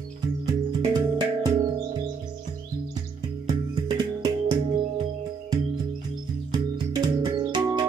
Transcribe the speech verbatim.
(no speech)